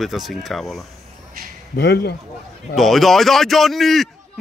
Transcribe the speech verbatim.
Si incavola. Bella. Dai, dai, dai, Gianni!